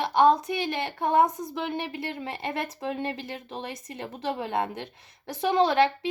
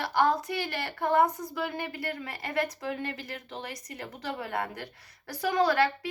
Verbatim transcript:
altı ile kalansız bölünebilir mi? Evet, bölünebilir. Dolayısıyla bu da bölendir. Ve son olarak bir